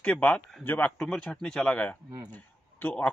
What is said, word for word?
उसके बाद जब अक्टूबर छटने चला गया तो